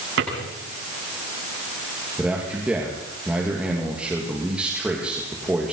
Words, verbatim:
But after death, neither animal showed the least trace of the poison.